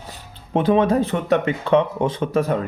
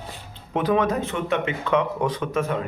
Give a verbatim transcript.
প্রথম অধ্যায় সত্যাপেক্ষক ও সত্তা সারণী।